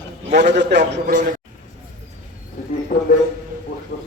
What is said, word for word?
মনোজাতে অংশগ্রহণের